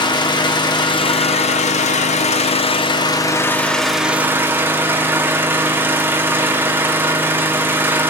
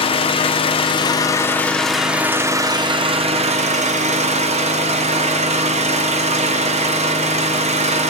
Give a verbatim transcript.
(no speech)